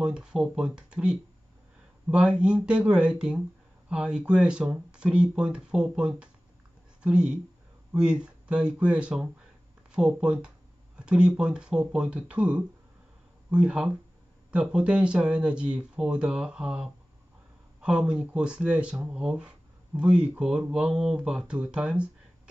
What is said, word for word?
point four point three. By integrating uh, equation three point four point three with the equation three point four point two, we have the potential energy for the uh, harmonic oscillation of V equal one over two times